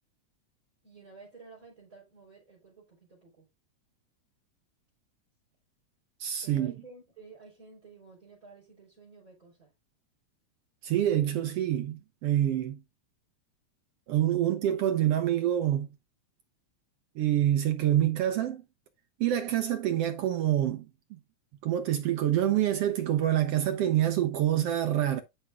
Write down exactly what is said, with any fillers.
Y una vez te relajas, intentar mover el cuerpo poquito a poco. Pero hay Sí, gente, hay gente que cuando tiene parálisis del sueño ve cosas. sí, de hecho sí. Eh, hubo un tiempo donde un amigo eh, se quedó en mi casa y la casa tenía como, ¿cómo te explico? Yo soy muy escéptico, pero la casa tenía su cosa rara.